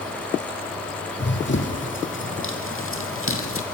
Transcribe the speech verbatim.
(no speech)